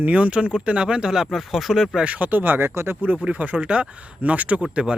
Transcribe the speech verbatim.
নিয়ন্ত্রণ করতে না পারেন তাহলে আপনার ফসলের প্রায় শতভাগ, এক কথা পুরোপুরি ফসলটা নষ্ট করতে পারে।